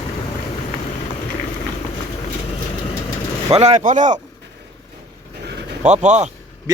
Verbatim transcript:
พอแล้วพอแล้วพอพอ